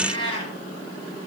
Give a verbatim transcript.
(no speech)